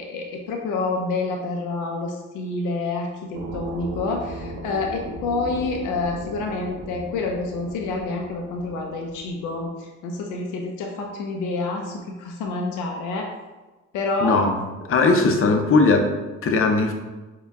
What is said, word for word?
È è proprio bella per lo stile architettonico, ehm, e poi, ehm, sicuramente quello che posso consigliarvi anche per quanto riguarda il cibo. Non so se vi siete già fatti un'idea su che cosa mangiare, però No, allora io sono stato in Puglia tre anni